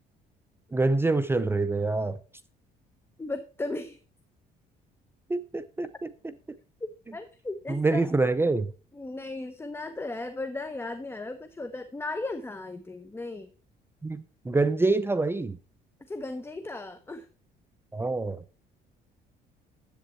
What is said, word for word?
गंजे उछल रहे थे यार। बदतमीज। तुमने इसका नहीं सुना है क्या ये? नहीं सुना तो है पर ना याद नहीं आ रहा, कुछ होता नारियल था आई थिंक, नहीं। गंजे ही था भाई। अच्छा गंजे ही था। हाँ।